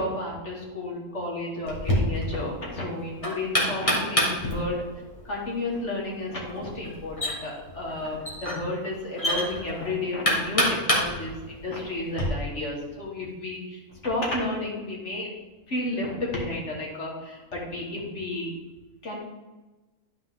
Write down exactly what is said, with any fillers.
job after school, college, or getting a job. So in today's fast-paced world, continuous learning is most important. Uh, the world is evolving every day with new technologies, industries, and ideas. So if we stop learning, we may feel left behind. uh, Like, uh, but we if we can